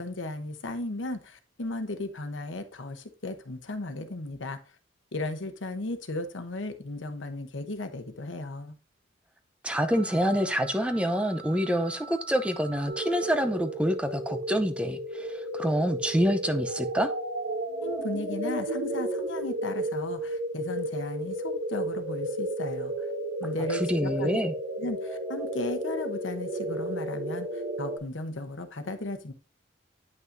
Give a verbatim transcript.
그런 제안이 쌓이면 팀원들이 변화에 더 쉽게 동참하게 됩니다. 이런 실천이 주도성을 인정받는 계기가 되기도 해요. 작은 제안을 자주 하면 오히려 소극적이거나 튀는 사람으로 보일까 봐 걱정이 돼. 그럼 주의할 점이 있을까? 팀 분위기나 상사 성향에 따라서 개선 제안이 소극적으로 보일 수 있어요. 아, 문제를 지적하기보다는 그래. 함께 해결해 보자는 식으로 말하면 더 긍정적으로 받아들여집니다.